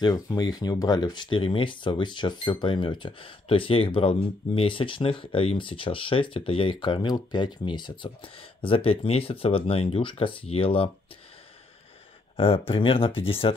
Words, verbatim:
Во-первых, мы их не убрали в четыре месяца, вы сейчас все поймете. То есть я их брал месячных, а им сейчас шесть, это я их кормил пять месяцев. За пять месяцев одна индюшка съела э, примерно пятьдесят